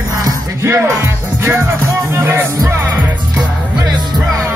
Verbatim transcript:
Yeah, California, let's ride. Let's ride.